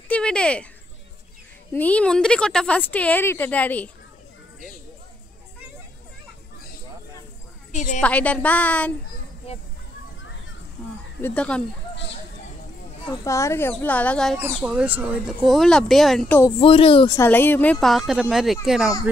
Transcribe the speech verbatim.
விடு. நீ முந்திரி கொட்டை ஃபர்ஸ்ட் ஏறிட்ட டாடி. ஸ்பைடர்மேன் வித்த காமி பாருங்க எவ்வளோ அழகாக இருக்குன்னு கோவில். ஸோ இந்த கோவில் அப்படியே வந்துட்டு ஒவ்வொரு சிலையுமே பார்க்குற மாதிரி இருக்கு. நான்